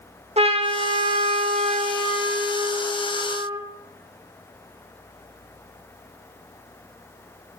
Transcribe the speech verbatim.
(no speech)